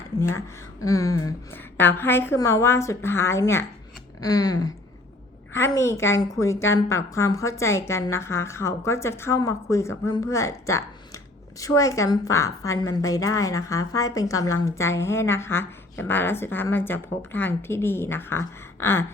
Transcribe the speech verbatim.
เนี่ยอืมแต่ไพ่ขึ้นมาว่าสุดท้ายเนี่ยอืมถ้ามีการคุยกันปรับความเข้าใจกันนะคะเขาก็จะเข้ามาคุยกับเพื่อนๆจะช่วยกันฝ่าฟันมันไปได้นะคะไพ่เป็นกำลังใจให้นะคะแต่บาร์สุดท้ายมันจะพบทางที่ดีนะคะอ่ะ